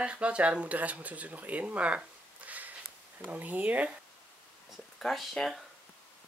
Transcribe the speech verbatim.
Blad. Ja, de rest moet er natuurlijk nog in. Maar... En dan hier is het kastje.